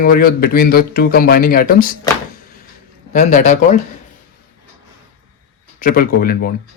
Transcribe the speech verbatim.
over here between the two combining atoms, and that are called triple covalent bond.